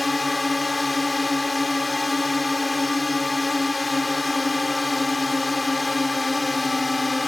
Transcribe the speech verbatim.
(no speech)